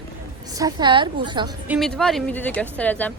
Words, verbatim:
Səfər bu uşaq. Ümid var, ümidi də göstərəcəm.